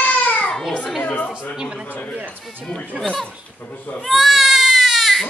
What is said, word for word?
И в сумме с ним начали играть.